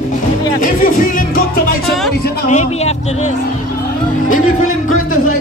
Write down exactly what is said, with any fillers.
If you're feeling good tonight, somebody sit down. Maybe after this. If you're feeling great tonight.